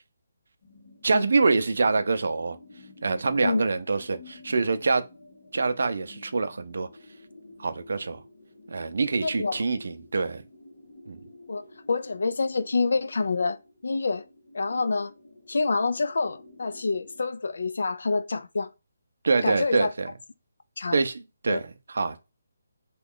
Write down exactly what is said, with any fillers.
Justin Bieber 也是加拿大歌手哦，呃，他们两个嗯人都是，所以说加加拿大也是出了很多好的歌手，呃，你可以去听那我一听，对，嗯，我我准备先去听 Weeknd 的音乐，然后呢，听完了之后再去搜索一下他的长相，对对感受一下对对他的长。对对，对，好，